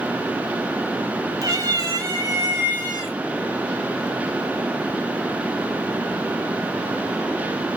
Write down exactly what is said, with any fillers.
(no speech)